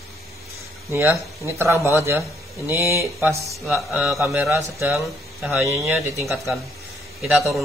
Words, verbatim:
Ini ya, ini terang banget ya. Ini pas uh, kamera sedang cahayanya ditingkatkan. Kita turun.